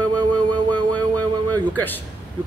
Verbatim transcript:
喂喂喂喂喂喂喂喂，有 cash。